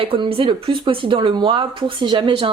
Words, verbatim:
économiser le plus possible dans le mois pour si jamais j'ai un